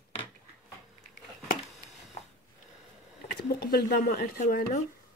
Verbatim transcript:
نكتبو قبل الضمائر تاعنا.